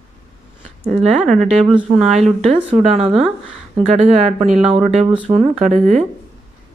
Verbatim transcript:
இதில் ரெண்டு table spoon oil விட்டு சூடானதும் கடுகு ஆட் பண்ணிடலாம். ஒரு டேபிள் ஸ்பூன் கடுகு,